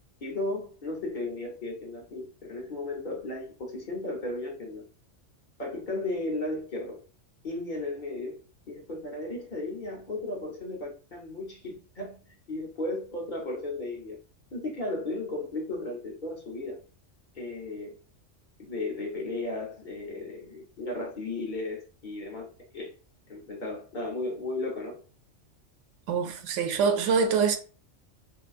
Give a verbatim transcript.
Y luego, no sé qué día sigue siendo así, pero en ese momento la disposición termina siendo Pakistán del lado izquierdo, India en el medio, y después a la derecha de India otra porción de Pakistán muy chiquita, y después otra porción de India. Entonces, claro, tuvieron conflictos durante toda su vida, eh, de, de peleas, de, de guerras civiles y demás, que enfrentados. Nada, muy, muy loco, ¿no? Uf, sí, yo, yo de todo eso